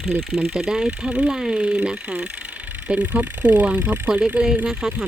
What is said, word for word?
ผลิตมันจะได้เท่าไหร่นะคะเป็นครอบครัวครอบครัวเล็กๆนะคะท